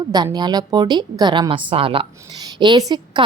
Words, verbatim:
ధనియాల పొడి, గరం మసాలా వేసి